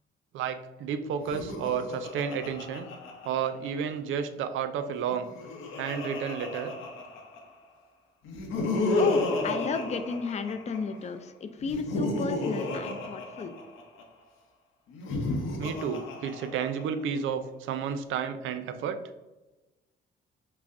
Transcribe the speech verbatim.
like deep focus or sustained attention, or even just the art of a long handwritten letter. Oh, I love getting handwritten letters. It feels so personal and thoughtful. Me too. It's a tangible piece of someone's time and effort.